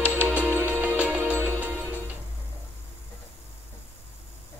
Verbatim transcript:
(no speech)